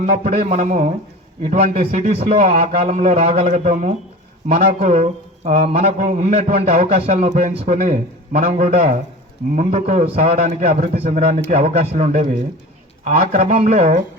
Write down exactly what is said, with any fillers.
ఉన్నప్పుడే మనము ఇటువంటి సిటీస్లో ఆ కాలంలో రాగలుగుతాము. మనకు మనకు ఉన్నటువంటి అవకాశాలను ఉపయోగించుకొని మనం కూడా ముందుకు సాగడానికి, అభివృద్ధి చెందడానికి అవకాశాలు ఉండేవి. ఆ క్రమంలో